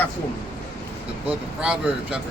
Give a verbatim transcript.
For me. The book of Proverbs, chapter